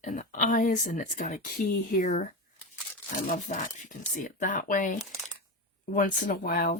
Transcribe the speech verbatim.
and the eyes, and it's got a key here. I love that. You can see it that way. Once in a while,